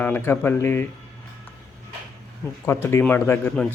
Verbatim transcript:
అనకాపల్లి కొత్త డీమార్ట్ దగ్గర నుంచి